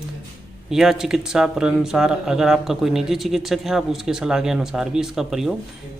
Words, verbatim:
या चिकित्सा पर अनुसार अगर आपका कोई निजी चिकित्सक है आप उसके सलाह के अनुसार भी इसका प्रयोग